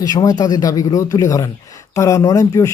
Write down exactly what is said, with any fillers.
এ সময় তাদের দাবিগুলো তুলে ধরেন। তারা নন এমপিও